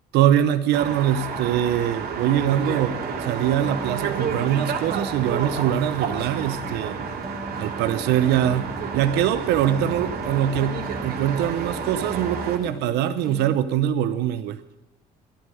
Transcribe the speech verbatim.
Todo bien aquí, Arnold. Este, voy llegando, salí a la plaza a comprar unas cosas y llevar mi celular a arreglar. Este, al parecer ya, ya quedó, pero ahorita no, en lo que encuentran unas cosas no lo puedo ni apagar ni usar el botón del volumen, güey.